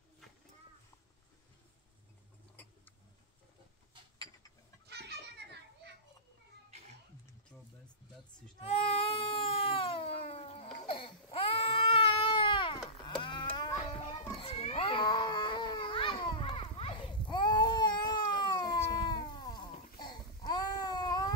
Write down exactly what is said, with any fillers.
Best, that's işte.